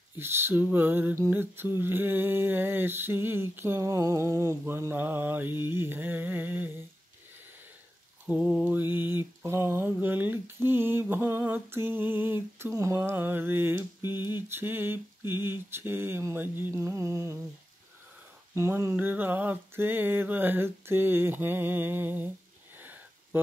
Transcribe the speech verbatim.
इस वर्ण तुझे ऐसी क्यों बनाई है, कोई पागल की भांति तुम्हारे पीछे पीछे मजनू मंडराते रहते हैं।